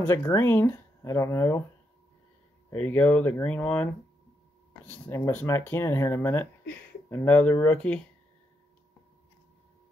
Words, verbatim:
a green. I don't know. There you go, the green one. I'm going to smack Kenan here in a minute. Another rookie.